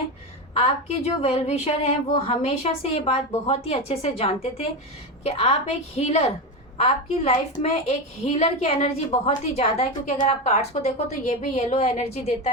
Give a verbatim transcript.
आपके जो well wisher हैं वो हमेशा से ये बात बहुत ही अच्छे से जानते थे कि आप एक हीलर, आपकी लाइफ में एक हीलर की एनर्जी बहुत ही ज़्यादा है, क्योंकि अगर आप कार्ड्स को देखो तो ये भी येलो एनर्जी देता है।